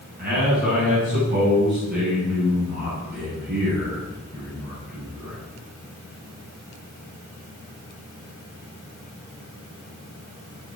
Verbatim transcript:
As I had supposed, they do not live here, he remarked to the director.